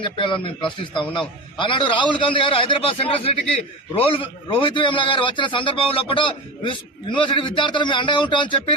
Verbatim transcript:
చెప్పేయాలని మేము ప్రశ్నిస్తా ఉన్నాం. ఆనాడు రాహుల్ గాంధీ గారు హైదరాబాద్ సెంట్రల్ సిటీకి రోల్ రోహిత్ వేముల గారు వచ్చిన సందర్భంలో యూనివర్సిటీ విద్యార్థులు మేము అండగా ఉంటామని చెప్పి